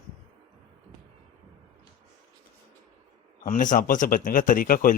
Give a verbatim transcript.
हमने सांपों से बचने का तरीका खोल